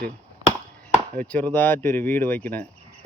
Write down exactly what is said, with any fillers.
ചെറുതായിട്ടൊരു വീട് വയ്ക്കണ